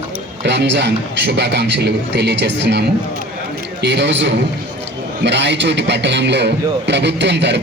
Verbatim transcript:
రంజాన్ శుభాకాంక్షలు తెలియజేస్తున్నాము. ఈరోజు రాయచోటి పట్టణంలో ప్రభుత్వం తరపు